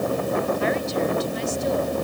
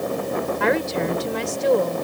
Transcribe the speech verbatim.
I returned to my stool.